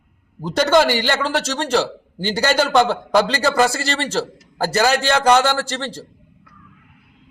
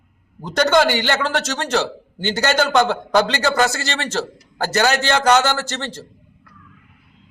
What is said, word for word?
గుర్తెట్టుకో, నీ ఇల్లు ఎక్కడుందో చూపించు, నీ ఇంటికైతే పబ్ పబ్లిక్గా ప్రెస్కి చూపించు, అది జరాయితీయా కాదా అన్నది చూపించు.